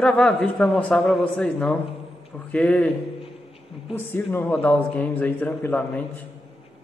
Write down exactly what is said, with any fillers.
gravar vídeo para mostrar para vocês não, porque é impossível não rodar os games aí tranquilamente.